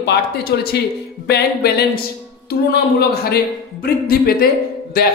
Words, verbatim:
বাড়তে চলেছে, bank balance তুলনামূলক হারে বৃদ্ধি পেতে